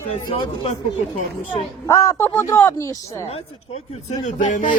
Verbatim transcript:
А, поподробніше. сімнадцять років це людина.